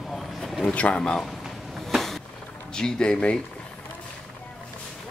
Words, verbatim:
I'm gonna try them out. G-Day Mate.